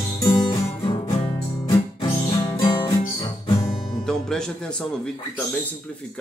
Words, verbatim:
Então preste atenção no vídeo que está bem simplificado.